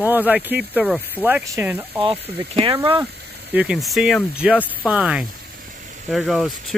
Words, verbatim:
As long as I keep the reflection off of the camera, you can see them just fine. There goes two.